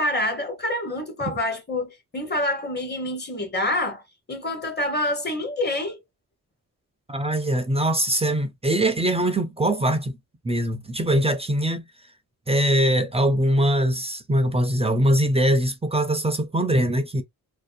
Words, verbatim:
parada. O cara é muito covarde por vir falar comigo e me intimidar enquanto eu tava sem ninguém. Ai, ai, nossa, isso é... ele, é- ele é realmente um covarde mesmo. Tipo, a gente já tinha é, algumas, como é que eu posso dizer? Algumas ideias disso por causa da situação com o André, né? Que